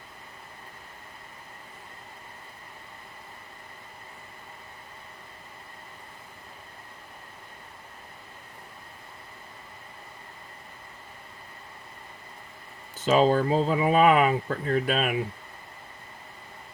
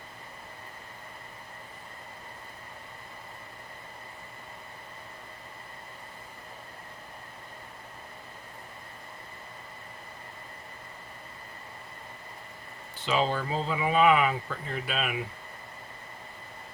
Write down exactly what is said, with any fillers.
So we're moving along, pretty near done.